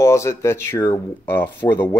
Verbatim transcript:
closet that you're uh, for the